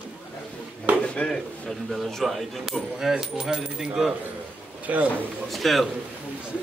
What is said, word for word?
Fred and Bella Joie, anything good? On head, on head, anything good? Tell, tell.